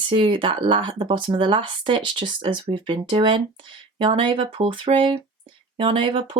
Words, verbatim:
to that la the bottom of the last stitch, just as we've been doing. Yarn over, pull through, yarn over, pull